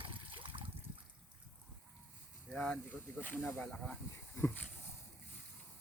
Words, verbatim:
Yan, ikot-ikot muna, bala ka.